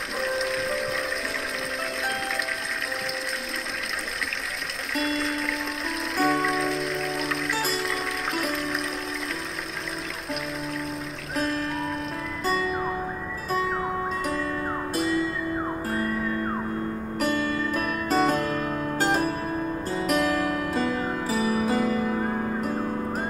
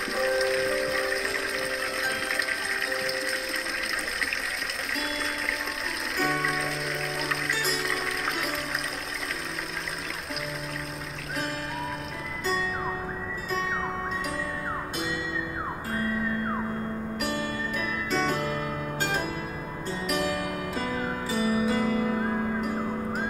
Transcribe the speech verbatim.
(no speech)